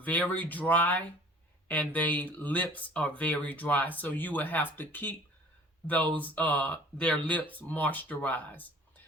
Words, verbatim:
very dry and their lips are very dry. So you will have to keep those uh, their lips moisturized.